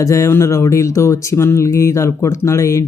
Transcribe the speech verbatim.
అజయ్ ఉన్న రౌడీలతో వచ్చి మనల్ని తలుపు కొడుతున్నాడు ఏంటి